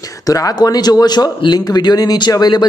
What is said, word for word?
તો રાહ કોની જોવો છો? લિંક વિડીયોની નીચે અવેલેબલ